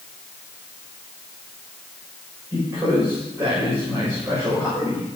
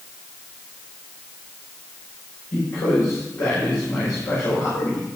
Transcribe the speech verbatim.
Because that is my special hobby.